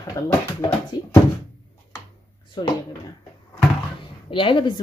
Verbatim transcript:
هطلعها دلوقتي. سوري يا جماعه. العلب